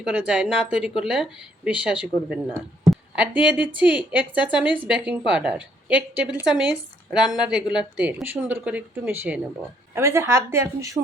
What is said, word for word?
করে যায়, না তৈরি করলে বিশ্বাসই করবেন না। আর দিয়ে দিচ্ছি এক চা চামচ বেকিং পাউডার, এক টেবিল চামচ রান্নার রেগুলার তেল। সুন্দর করে একটু মিশিয়ে নেব। আমি যে হাত দিয়ে এখন